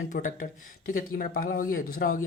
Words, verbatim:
And protector. ठीक है, तो ये मेरा पहला हो गया, दूसरा हो गया